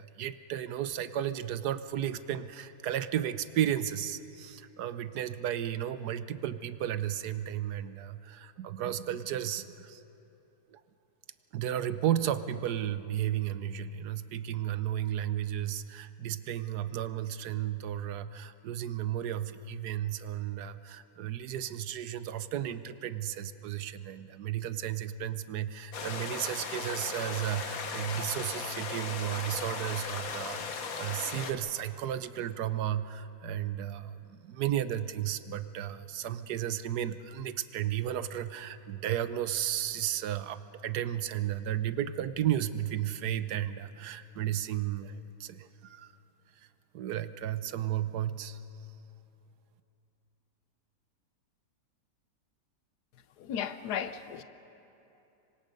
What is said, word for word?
Yet, uh, you know, psychology does not fully explain collective experiences uh, witnessed by you know multiple people at the same time and uh, across cultures. There are reports of people behaving unusually, you know, speaking unknowing languages, displaying abnormal strength, or uh, losing memory of events. And uh, religious institutions often interpret this as possession, and uh, medical science explains may, uh, many such cases as uh, dissociative uh, disorders or uh, uh, severe psychological trauma and uh, many other things, but uh, some cases remain unexplained even after diagnosis uh, up- attempts, and uh, the debate continues between faith and uh, medicine, I would say. Would you like to add some more points? Yeah, right.